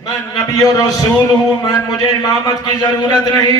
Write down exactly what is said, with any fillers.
मैं नबी और रसूल हूँ, मैं मुझे इमामत की जरूरत नहीं।